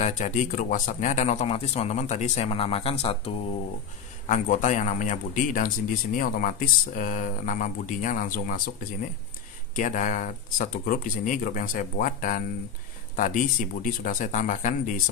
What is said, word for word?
jadi grup WhatsApp-nya, dan otomatis teman-teman tadi saya menamakan satu anggota yang namanya Budi, dan di sini otomatis e, nama Budinya langsung masuk di sini. Oke, ada satu grup di sini, grup yang saya buat, dan tadi si Budi sudah saya tambahkan di